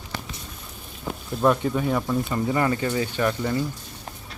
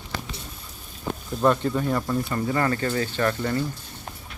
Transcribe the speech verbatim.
ਤੇ ਬਾਕੀ ਤੁਸੀਂ ਆਪਣੀ ਸਮਝਣਾ ਆਣ ਕੇ ਵੇਖ ਚਾਖ ਲੈਣੀ।